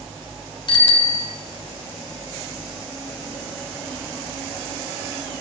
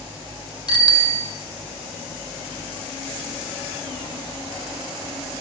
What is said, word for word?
(no speech)